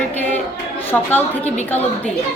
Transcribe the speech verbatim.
সকাল থেকে বিকাল অবধি